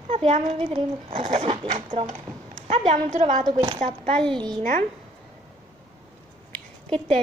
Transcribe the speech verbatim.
Apriamo e vedremo che cosa c'è dentro. Abbiamo trovato questa pallina che